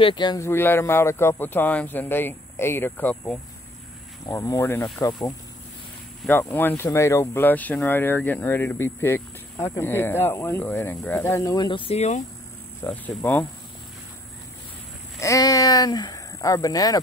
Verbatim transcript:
Chickens, we let them out a couple times and they ate a couple, or more than a couple. Got one tomato blushing right there, getting ready to be picked. I can yeah, pick that one. Go ahead and grab Put that it. in the window seal. Ça c'est bon. And our banana